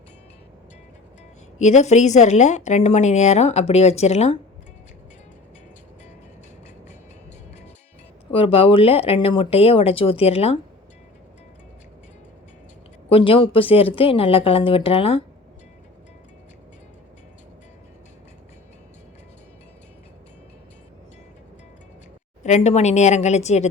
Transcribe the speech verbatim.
இதை ஃப்ரீசரில் ரெண்டு மணி நேரம் அப்படி வச்சிடலாம். ஒரு பவுலில் ரெண்டு முட்டையை உடைச்சி ஊற்றிடலாம். கொஞ்சம் உப்பு சேர்த்து நல்லா கலந்து விட்டுறலாம். ரெண்டு மணி நேரம் கழித்து எடுத்து